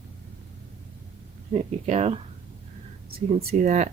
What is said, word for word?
There you go. So you can see that